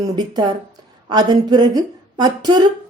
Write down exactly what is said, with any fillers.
முடித்தார். அதன் பிறகு மற்றொரு